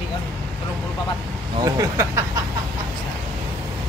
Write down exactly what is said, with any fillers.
Kan telung puluh papat. Oh.